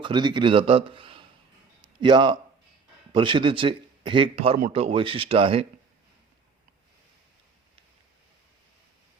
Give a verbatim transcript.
खरेदी केली जातात। या परिषदेचे हे एक फार मोठं वैशिष्ट्य आहे।